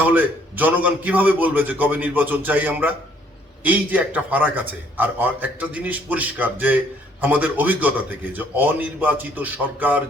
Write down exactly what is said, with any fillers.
তাহলে জনগণ কিভাবে বলবে যে কবে নির্বাচন চাই আমরা? এই যে একটা ফারাক আছে। আর একটা জিনিস পরিষ্কার যে আমাদের অভিজ্ঞতা থেকে যে অনির্বাচিত সরকার